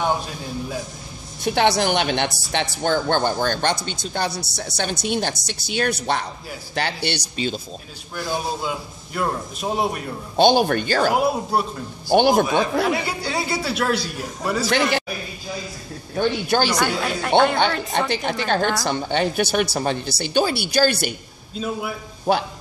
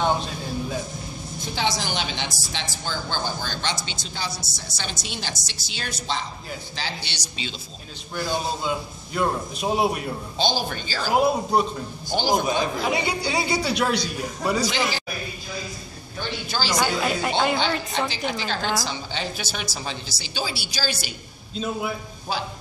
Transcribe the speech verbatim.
twenty eleven. twenty eleven. That's that's where we're what we're about to be. two thousand seventeen. That's six years. Wow. Yes. That is beautiful. And it's spread all over Europe. It's all over Europe. All over Europe. It's all over Brooklyn. It's all, all over, over Brooklyn. I didn't get, I didn't get to Jersey yet, but it's Dirty Jersey. Jersey. No, I, I, oh, I, heard I, I think I think like I heard that. some. I just heard somebody just say Dirty Jersey. You know what? What?